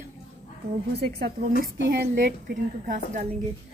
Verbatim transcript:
तो भूसे के साथ वो मिक्स की हैं लेट, फिर इनको घास डालेंगे।